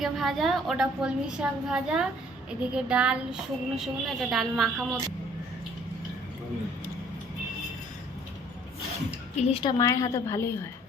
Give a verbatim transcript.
ভাজা, ওটা কলমি শাক ভাজা, এদিকে ডাল শুকনো শুকনো, এটা ডাল মাখা মতো। ইলিশটা মায়ের হাতে ভালোই হয়।